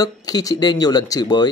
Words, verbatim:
Khi chị D nhiều lần chửi bới,